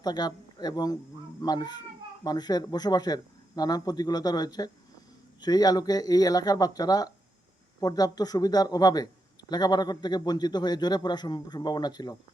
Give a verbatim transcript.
রাস্তাঘাট এবং মানুষ মানুষের বসবাসের নানান প্রতিকূলতা রয়েছে। সেই আলোকে এই এলাকার বাচ্চারা পর্যাপ্ত সুবিধার অভাবে লেখাপড়া করতে থেকে বঞ্চিত হয়ে ঝরে পড়ার সম্ভাবনা ছিল।